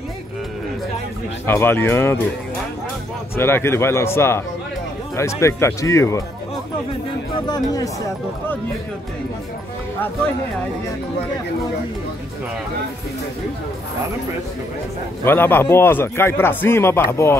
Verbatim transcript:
Avaliando. Será que ele vai lançar? A expectativa. Eu estou vendendo toda a minha seta, todinha que eu tenho. A dois reais. E aqui é Vai lá, Barbosa. Cai pra cima, Barbosa.